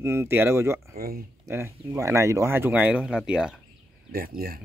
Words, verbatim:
tỉa đâu rồi chú ạ? Ừ. Đây này, loại này chỉ độ hai mươi ngày thôi là tỉa. Đẹp nhỉ.